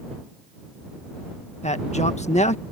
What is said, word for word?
at jumps. Now